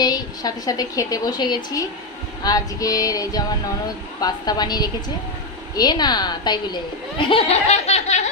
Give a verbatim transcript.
এই সাথে সাথে খেতে বসে গেছি। আজকের এই যে আমার ননদ পাস্তা বানিয়ে রেখেছে, এ না তাই বলে